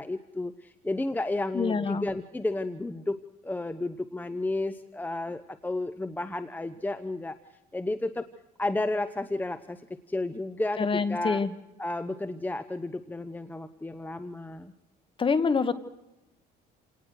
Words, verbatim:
itu. Jadi nggak yang Iya. diganti dengan duduk, eee, duduk manis, eee, atau rebahan aja, enggak. Jadi tetep ada relaksasi-relaksasi kecil juga Keren ketika, sih. eee, bekerja atau duduk dalam jangka waktu yang lama. Tapi menurut